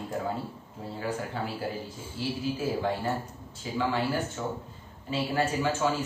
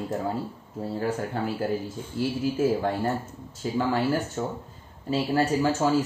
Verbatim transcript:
કરવાની જો અહીં આગળ સરખામણી કરેલી છે એ જ રીતે વાયના છેદમાં માઇનસ છ અને એકના છેદમાં છ ની